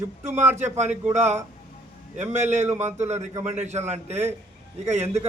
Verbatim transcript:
shift మార్చే పని కూడా ఎమ్మెల్యేలు మంత్రుల రికమెండేషన్లు అంటే ఇక ఎందుకు